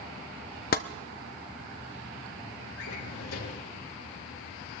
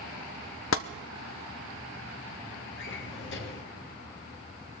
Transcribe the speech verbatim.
(no speech)